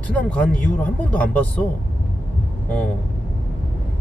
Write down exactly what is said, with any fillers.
베트남 간 이후로 한 번도 안 봤어. 어